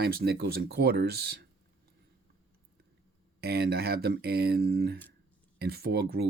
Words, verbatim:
dimes, nickels, and quarters. And I have them in in four groups.